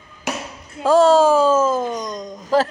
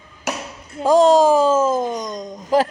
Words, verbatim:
Oh!